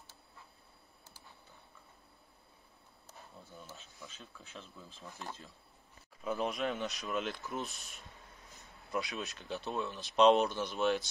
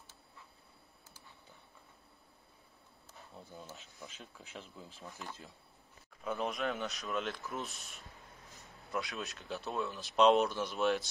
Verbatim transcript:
Вот она, наша прошивка. Сейчас будем смотреть ее. Продолжаем наш Chevrolet Cruze. Прошивочка готовая. У нас Power называется.